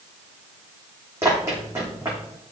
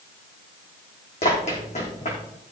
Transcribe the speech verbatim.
(no speech)